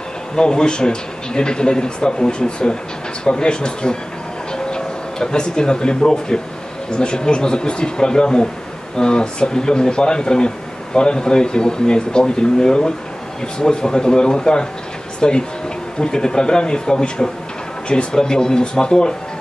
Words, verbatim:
но выше диаметр один к ста получился с погрешностью. Относительно калибровки, значит, нужно запустить программу э, с определенными параметрами. Параметры эти, вот у меня есть дополнительный ярлык, и в свойствах этого ярлыка стоит путь к этой программе, в кавычках, через пробел минус мотор.